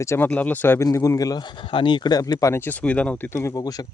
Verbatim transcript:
त्याच्यामधलं आपलं सोयाबीन निघून गेलं आणि इकडे आपली पाण्याची सुविधा नव्हती, तुम्ही बघू शकता